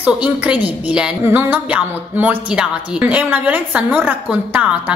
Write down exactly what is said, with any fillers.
incredibile, non abbiamo molti dati, è una violenza non raccontata,